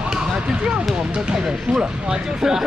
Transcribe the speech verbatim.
那最重要是我们的菜点输了啊，就是。